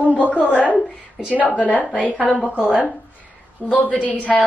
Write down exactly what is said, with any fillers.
unbuckle them, which you're not gonna, but you can unbuckle them. Love the detail